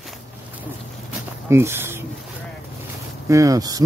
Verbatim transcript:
And, yeah.